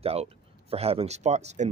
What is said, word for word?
out for having spots in